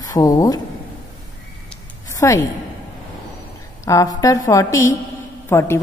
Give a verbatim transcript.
four, five. After forty, forty-one